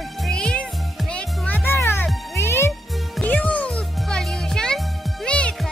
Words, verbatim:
Trees make Mother Earth green. Use pollution, make